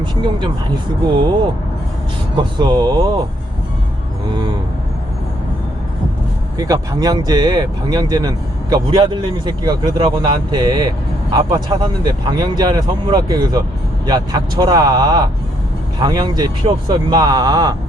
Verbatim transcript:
신경 좀 많이 쓰고 죽었어. 음. 그러니까 방향제 방향제는 그러니까 우리 아들내미 새끼가 그러더라고 나한테. 아빠 차 샀는데 방향제 안에 선물할게. 그래서 야 닥쳐라, 방향제 필요 없어 임마.